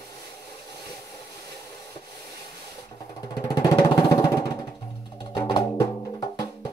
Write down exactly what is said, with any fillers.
(no speech)